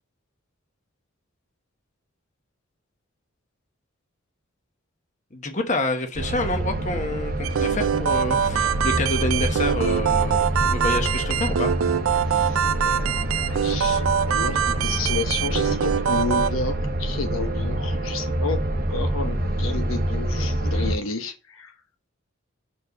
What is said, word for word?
Du coup, t'as réfléchi à un endroit qu'on qu'on pourrait faire pour euh, le cadeau d'anniversaire, euh, le voyage que je te fais ou pas? Moi, j'ai des destinations, j'hésite entre New York et Édimbourg. Je sais pas encore lequel des deux je voudrais y aller.